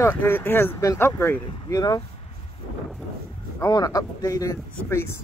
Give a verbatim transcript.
It has been upgraded, you know. I want an updated space